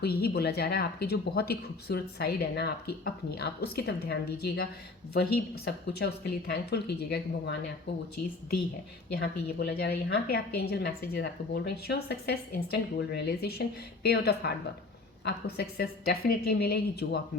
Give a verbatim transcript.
को यही बोला जा रहा है, आपकी जो बहुत ही खूबसूरत साइड है ना आपकी अपनी, आप उसकी तरफ ध्यान दीजिएगा, वही सब कुछ है, उसके लिए थैंकफुल कीजिएगा कि भगवान ने आपको वो चीज़ दी है। यहाँ पे ये बोला जा रहा है, यहाँ पे आपके एंजल मैसेजेस आपको बोल रहे हैं, श्योर सक्सेस, इंस्टेंट गोल रियलाइजेशन, पे आउट ऑफ हार्ड वर्क। आपको सक्सेस डेफिनेटली मिलेगी, जो आप